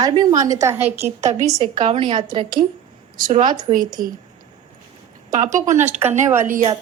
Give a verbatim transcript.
धार्मिक मान्यता है कि तभी से कांवड़ यात्रा की शुरुआत हुई थी। पापों को नष्ट करने वाली यात्रा